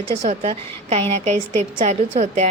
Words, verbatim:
स्वतः काही ना काही स्टेप चालूच होत्या.